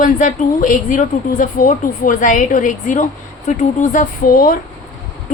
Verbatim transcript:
one ज़ा to, एक zero, to to ज़ा फोर, टू फोर ज़ा एट और एक ज़ीरो, फिर टू टू ज़ा फोर,